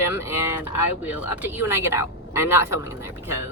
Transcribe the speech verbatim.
And I will update you when I get out. I'm not filming in there because